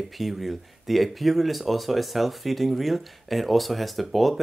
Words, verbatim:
A P reel. The A P reel is also a self-feeding reel, and it also has the ball